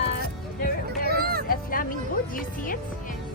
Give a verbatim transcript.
Uh, there, there's a flamingo. Do you see it?